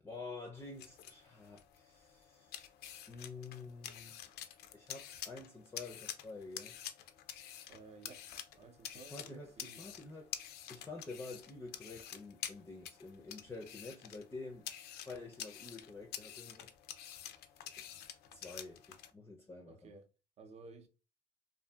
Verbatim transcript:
Boah, Jinx. Ich hab eins und zwei, ich hab frei, gell? Äh, ja. eins und zwei. Ich fand den halt, ich fand den halt, ich fand der war halt übel korrekt im, im Dings, im, im Chelsea-Netz und seitdem feiere ich den auch übel korrekt. Der hat irgendwie zwei, ich muss ihn zwei machen. Okay, also ich